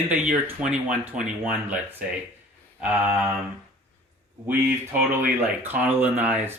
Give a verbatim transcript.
In the year twenty-one twenty-one, let's say, um, we've totally like colonized